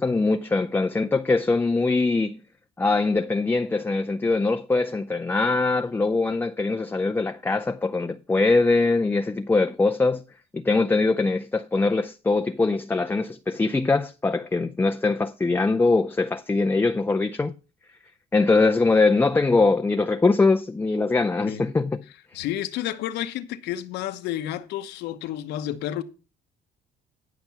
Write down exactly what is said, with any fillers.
mucho, en plan, siento que son muy ah, independientes en el sentido de no los puedes entrenar, luego andan queriéndose salir de la casa por donde pueden y ese tipo de cosas. Y tengo entendido que necesitas ponerles todo tipo de instalaciones específicas para que no estén fastidiando o se fastidien ellos, mejor dicho. Entonces es como de, no tengo ni los recursos ni las ganas. Sí, estoy de acuerdo. Hay gente que es más de gatos, otros más de perros.